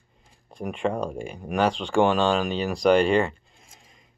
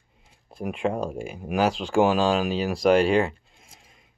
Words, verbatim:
centrality. And that's what's going on on the inside here.